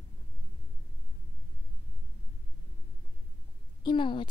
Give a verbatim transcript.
今は